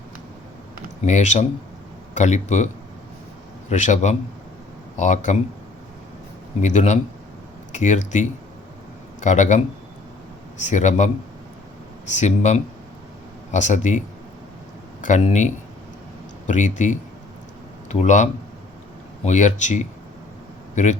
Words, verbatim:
மேஷம் களிப்பு, ரிஷபம் ஆக்கம், மிதுனம் கீர்த்தி, கடகம் சிரமம், சிம்மம் அசதி, கன்னி பிரீத்தி, துலாம் முயற்சி, விருச்சிகம்